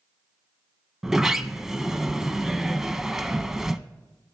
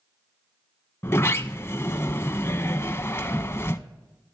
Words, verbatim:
(no speech)